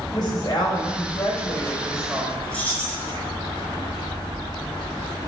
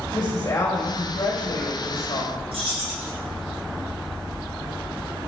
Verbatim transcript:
Missus Allen congratulated his son.